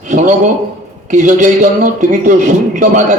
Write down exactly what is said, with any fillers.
শোনো গো কৃষ্ণ চৈতন্য, তুমি তো শুনছো আমার কাছে